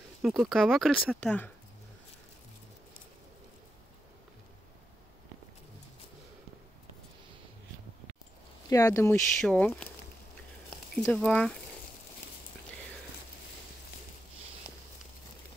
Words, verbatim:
Ну какова красота! Рядом еще два.